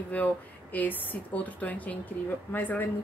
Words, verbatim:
Esse outro tom aqui é incrível, mas ela é muito